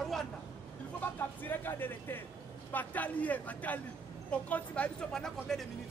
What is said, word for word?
Rwanda. Il ne faut pas capturer qu'un délétère. Batali, batali. Au compte, il va y avoir pendant combien de minutes?